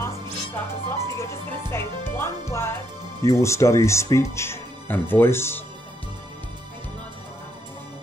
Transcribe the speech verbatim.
ask you to start us off, so you're just going to say one word. You will study speech and voice,